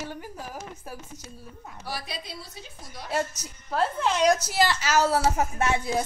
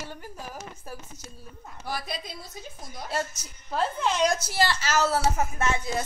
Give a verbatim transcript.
Iluminou, estou me sentindo iluminada. Ó, até tem música de fundo, ó. Eu ti... Pois é, eu tinha aula na faculdade